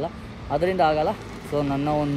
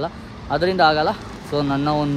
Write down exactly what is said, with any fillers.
ಅದರಿಂದ ಆಗಲ್ಲ. ಸೊ ನನ್ನ ಒಂದು